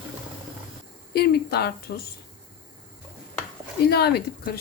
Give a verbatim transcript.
Bir miktar tuz ilave edip karıştırıyorum.